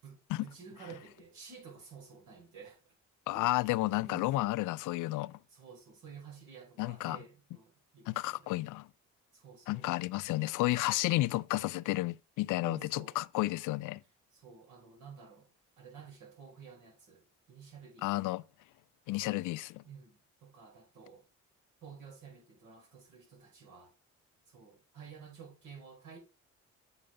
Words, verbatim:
ぶ、ぶち抜かれてて、シートがそもそもないんで、ああ、でもなんかロマンあるな、そういうの。そうそう、そういう走り屋とかなんか、で、うん、いるなんかかっこいいな。そうなんかあそう。りますよね。そういう走りに特化させてるみみたいなのってちょっとかっこいいですよね。そう、あの、なんだろう。あれ、なんでした豆腐屋のやつ。イニシャル D か。あの、イニシャル D ス。うん。とかだと、峠を攻めてドラフトする人たちは、そう、タイヤの直径をタイ、